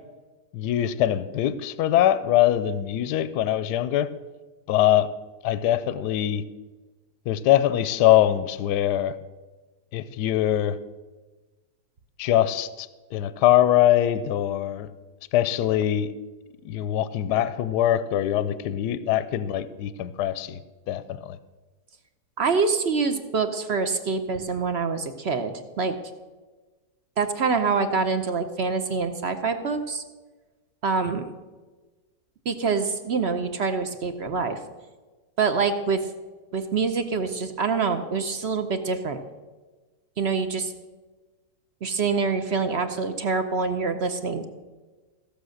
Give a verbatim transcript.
use kind of books for that rather than music when I was younger, but I definitely, there's definitely songs where if you're just in a car ride, or especially you're walking back from work or you're on the commute, that can like decompress you, definitely. I used to use books for escapism when I was a kid. Like, that's kind of how I got into like fantasy and sci-fi books. Um, because, you know, you try to escape your life. But like with with music, it was just, I don't know, it was just a little bit different. You know, you just, you're sitting there, you're feeling absolutely terrible, and you're listening